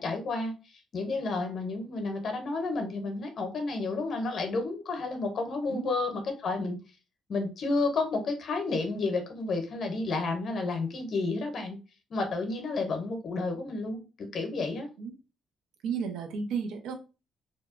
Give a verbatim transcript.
trải qua những cái lời mà những người nào người ta đã nói với mình thì mình thấy, ồ, cái này nhiều lúc là nó lại đúng, có thể là một câu nói vu vơ mà cái thời mình mình chưa có một cái khái niệm gì về công việc hay là đi làm hay là làm cái gì hết á bạn, mà tự nhiên nó lại vận vô cuộc đời của mình luôn, kiểu, kiểu vậy á. Ừm, cứ như là lời tiên tri đó, đúng hông?